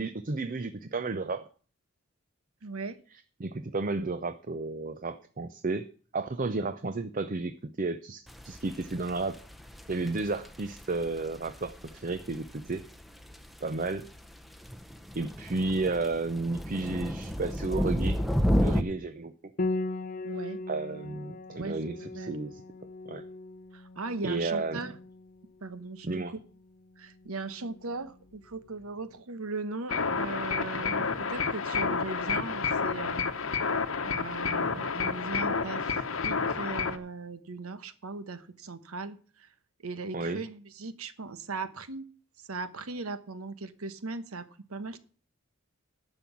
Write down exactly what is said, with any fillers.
Et au tout début, j'écoutais pas mal de rap. Ouais. J'écoutais pas mal de rap, euh, rap français. Après, quand je dis rap français, c'est pas que j'écoutais euh, tout ce, tout ce qui était fait dans le rap. Il y avait deux artistes euh, rappeurs préférés que j'écoutais pas mal. Et puis, euh, puis j'ai- je suis passé au reggae. Le reggae, j'aime beaucoup. Ouais. Euh, le Ouais, c'est reggae, pas c'est, mal. c'est- c'est pas- ouais. Ah, il y a un Et euh, chanteur. Pardon, je te dis-moi. coupe. Il y a un chanteur, il faut que je retrouve le nom. euh, peut-être que tu aurais bien. C'est. euh, il vient d'Afrique euh, du Nord, je crois, ou d'Afrique centrale. Et il a écrit Oui. une musique, je pense. Ça a pris. Ça a pris là pendant quelques semaines, ça a pris pas mal